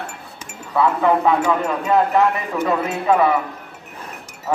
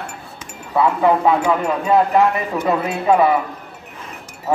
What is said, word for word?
反動大作了，聽下呢度到呢家啦。